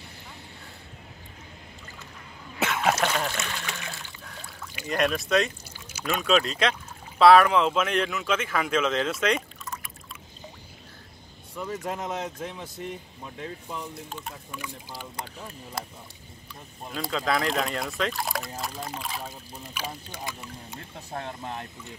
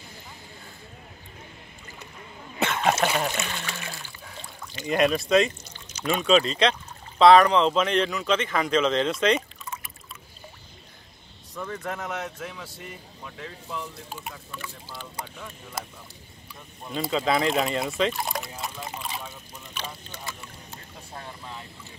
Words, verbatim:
यहाँ हेर्नुहोस् त है नुनको ढिका पहाडमा हो भने यो नुन कति खान्थ्यो होला हेर्नुहोस् त है। सबैजनालाई जय मसी, म डेभिड पाउल लिम्बू काठमाडौँ नेपालबाट नुनको दानै दानै हेर्नुहोस् है। यहाँहरूलाई म स्वागत बोल्न चाहन्छु। आज म नृत्य सागरमा आइपुगेँ।